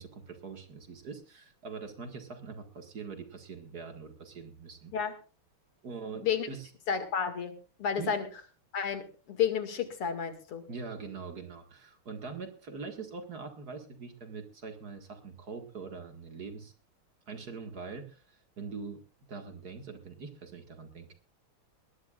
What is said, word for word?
so komplett vorgeschrieben ist, wie es ist, aber dass manche Sachen einfach passieren, weil die passieren werden oder passieren müssen. Ja. Und wegen dem Schicksal quasi, weil das ein, ein, wegen dem Schicksal meinst du? Ja, genau, genau. Und damit, vielleicht ist auch eine Art und Weise, wie ich damit, sag ich mal, Sachen cope oder eine Lebenseinstellung, weil wenn du daran denkst, oder wenn ich persönlich daran denke,